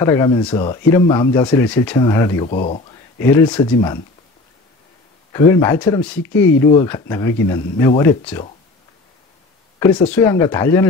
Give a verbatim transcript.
살아가면서 이런 마음 자세를 실천하려고 애를 쓰지만 그걸 말처럼 쉽게 이루어 나가기는 매우 어렵죠. 그래서 수양과 단련을